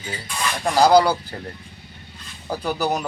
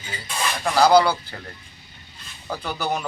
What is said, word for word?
একটা নাবালক ছেলে চোদ্দো পনেরো